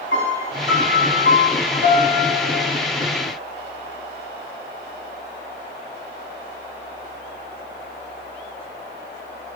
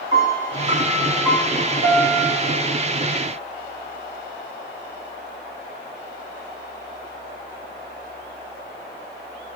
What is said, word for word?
(no speech)